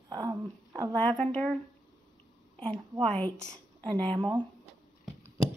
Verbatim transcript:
um, a lavender and white enamel.